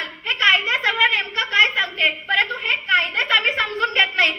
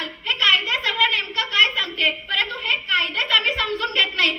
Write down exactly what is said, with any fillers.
हे कायदे सगळं नेमकं काय सांगते, परंतु हे कायदेच आम्ही समजून घेत नाही.